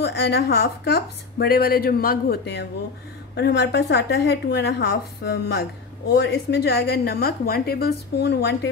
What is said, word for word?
and half cups, बड़े वाले जो मग होते हैं वो, और हमारे पास आटा है टू एंड हाफ मग, और इसमें जाएगा नमक वन टेबल स्पून, वन